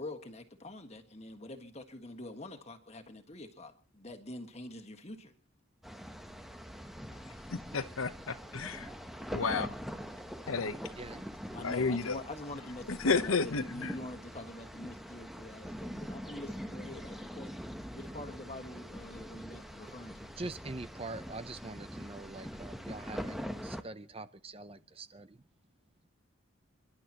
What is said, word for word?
world can act upon that, and then whatever you thought you were going to do at one o'clock would happen at three o'clock. That then changes your future. Wow. Headache. Yeah, I, I hear you though. I just wanted to make it clear. You wanted to talk about the music theory. Which part of the Bible just any part. I just wanted to know, like, uh, if y'all have like study topics y'all like to study.